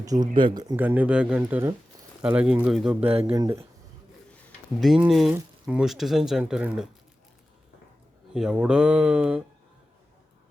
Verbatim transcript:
Jute bag, గన్ని bag అంటారు. అలాగే ఇంకో ఇదో బ్యాగ్ అండి. దీన్ని ముష్టి సంచి అంటారండి. ఎవడో